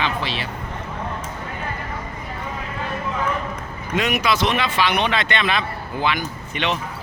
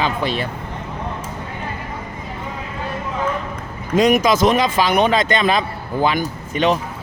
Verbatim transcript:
ข้ามฟรีหนึ่งต่อศูนย์ครับฝั่งโน้นได้แต้มนะครับวันซิโล